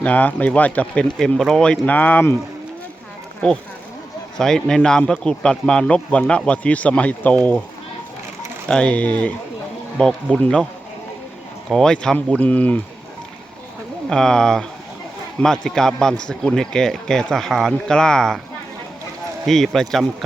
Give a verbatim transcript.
นะไม่ว่าจะเป็นเอ็มร้อยน้ำโอ้ใส่ในนามพระครูปรัชมานพวรรณวสีสมาหิโตไอ้บอกบุญเนาะขอให้ทำบุญอ่ามาติกาบางสกุลให้แก่แก่ทหารกล้าที่ประจำ